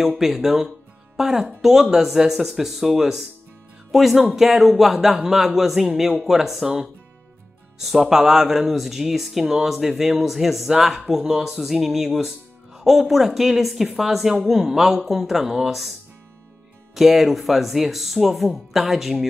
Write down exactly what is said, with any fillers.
o perdão para todas essas pessoas, pois não quero guardar mágoas em meu coração. Sua palavra nos diz que nós devemos rezar por nossos inimigos ou por aqueles que fazem algum mal contra nós. Quero fazer sua vontade, meu